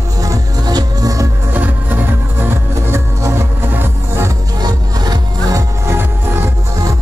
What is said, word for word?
(no speech)